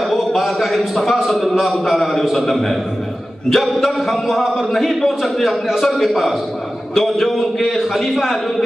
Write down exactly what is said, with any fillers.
वो बारगाह मुस्तफा सल्लल्लाहु ताला अलैहि वसल्लम है। जब तक हम वहां पर नहीं पहुंच सकते अपने असर के पास, तो जो उनके खलीफा है, जो